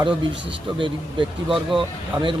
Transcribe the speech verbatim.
আরও বিশিষ্ট ব্যক্তিবর্গ গ্রামের